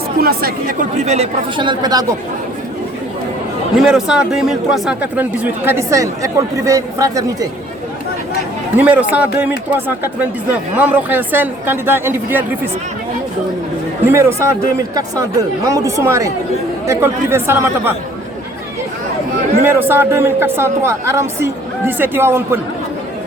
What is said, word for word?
Kounasek, école privée, les professionnels pédagogues. Numéro cent deux mille trois cent quatre-vingt-dix-huit, Khadisen, école privée, fraternité. Numéro cent deux mille trois cent quatre-vingt-dix-neuf, Mamro Khelsen, candidat individuel Rufisque. Numéro cent deux mille quatre cent deux, Mamoudou Soumaré, école privée Salamataba. Numéro cent deux mille quatre cent trois, Aramsi, lycée Tivaouane Peulh.